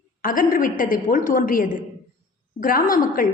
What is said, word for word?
அகன்று விட்டது போல் தோன்றியது. கிராம மக்கள்